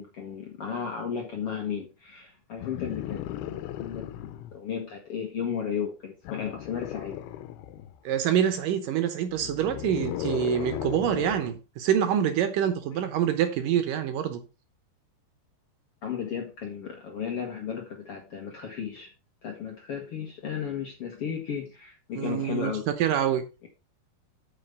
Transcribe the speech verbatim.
كان معاه أقول لك كان معاه مين؟ عارف أنت اللي كان الأغنية بتاعت إيه يوم ورا يوم كانت اسمها سميرة سعيد. آه، سميرة سعيد سميرة سعيد بس دلوقتي دي من الكبار يعني سن عمرو دياب كده، انت خد بالك عمرو دياب كبير يعني برضه. عمرو دياب كان الأغنية اللي أنا بحبها له كانت بتاعت ما تخافيش، بتاعت ما تخافيش أنا مش ناسيكي، دي كانت مم، حلوة مش أوي. فاكرها قوي.